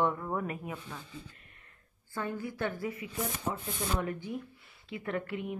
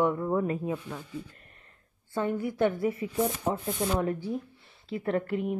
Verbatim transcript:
और वो नहीं अपनाती। सांघिक तर्ज फ़िक्र और टेक्नोलॉजी की तरक्की